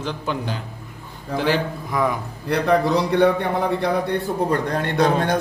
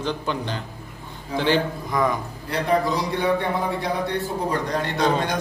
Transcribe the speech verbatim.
समजत पण नाही. तर हे हा हे आता ग्रोन केल्यावरती आम्हाला विकायला ते सोपं पडतंय आणि दर महिन्याला